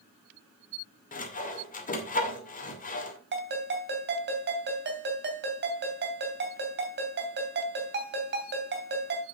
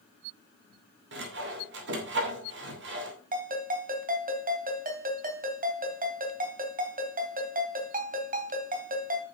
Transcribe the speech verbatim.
(no speech)